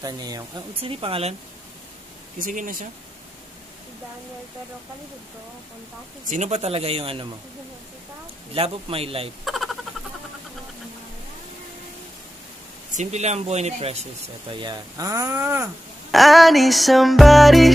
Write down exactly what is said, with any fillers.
Tanya yung, ah, sino yung pangalan? Kisipin na siya? Si Daniel, pero kalibog ko. Sino ba talaga yung ano mo? Love of my life. Simple lang ang buhay ni Precious. Ito, yeah. Ah! I need somebody